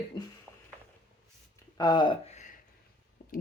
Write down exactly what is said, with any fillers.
uh,